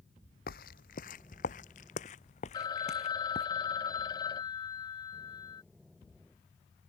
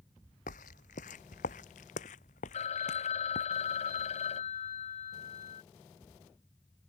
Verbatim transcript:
(no speech)